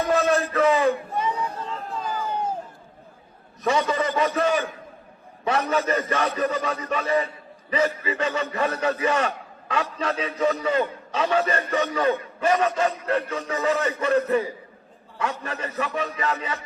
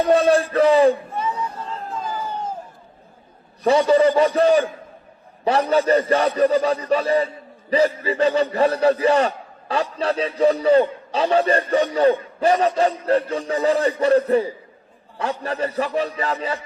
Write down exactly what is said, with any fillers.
সতেরো বছর বাংলাদেশ জাতীয়তাবাদী দলের নেত্রী বেগম খালেদা জিয়া আপনাদের জন্য, আমাদের জন্য, গণতন্ত্রের জন্য লড়াই করেছে। আপনাদের সকলকে আমি